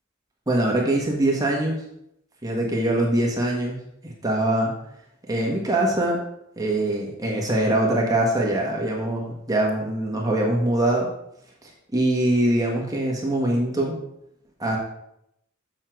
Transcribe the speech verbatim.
Bueno, ahora que dices diez años, fíjate que yo a los diez años estaba eh, en mi casa, eh, esa era otra casa, ya habíamos, ya nos habíamos mudado y digamos que en ese momento